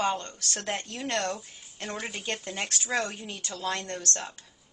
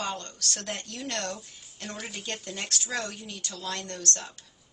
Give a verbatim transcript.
follow, so that you know in order to get the next row you need to line those up.